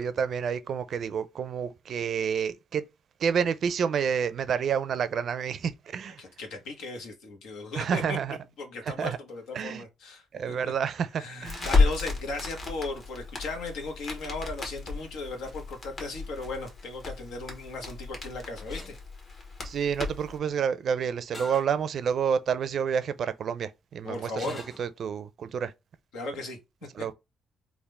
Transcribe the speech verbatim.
Yo también ahí como que digo, como que, ¿qué, qué beneficio me, me daría un alacrán a mí? Que, que te pique, si, que, porque está muerto, pero está muerto. Es verdad. Dale, José, gracias por, por escucharme. Tengo que irme ahora, lo siento mucho de verdad por cortarte así, pero bueno, tengo que atender un, un asuntico aquí en la casa, ¿viste? Sí, no te preocupes, Gabriel. Este, luego hablamos y luego tal vez yo viaje para Colombia y me por muestras favor. Un poquito de tu cultura. Claro que sí. Hasta luego.